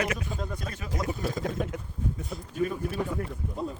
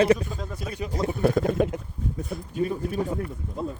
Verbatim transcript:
Şurada biraz daha şeyler geçiyor. Allah korkuyor. Gel gel gel. Mesela dinledim dinledim sanıyor gidiyorsun. Vallahi.